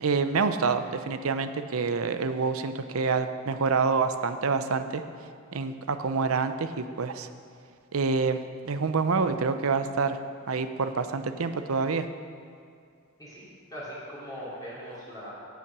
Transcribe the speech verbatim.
Eh, me ha gustado, definitivamente que el WoW siento que ha mejorado bastante, bastante en, a como era antes y pues eh, es un buen juego y creo que va a estar ahí por bastante tiempo todavía. Y sí, así como vemos la